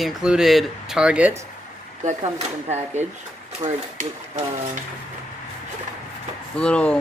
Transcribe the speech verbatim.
It included Target. That comes in package for uh, the little